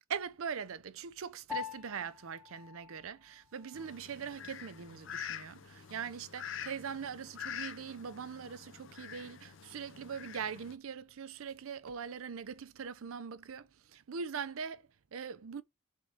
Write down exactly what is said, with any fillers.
Evet böyle dedi. Çünkü çok stresli bir hayatı var kendine göre. Ve bizim de bir şeyleri hak etmediğimizi düşünüyor. Yani işte teyzemle arası çok iyi değil, babamla arası çok iyi değil. Sürekli böyle bir gerginlik yaratıyor. Sürekli olaylara negatif tarafından bakıyor. Bu yüzden de e, bu